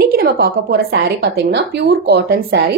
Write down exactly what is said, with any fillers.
இன்னைக்கு நம்ம பார்க்க போற saree பாத்தீங்கன்னா பியூர் காட்டன் saree.